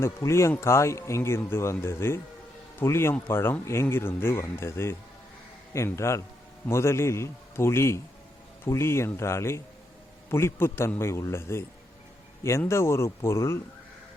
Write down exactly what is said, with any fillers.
இந்த புளியங்காய் எங்கிருந்து வந்தது, புளியம்பழம் எங்கிருந்து வந்தது என்றால், முதலில் புளி புளி என்றாலே புளிப்புத்தன்மை உள்ளது. எந்த ஒரு பொருள்